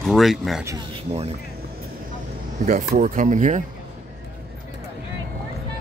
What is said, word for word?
Great matches this morning. We got four coming here.